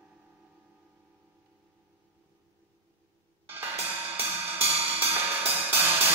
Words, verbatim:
(no speech)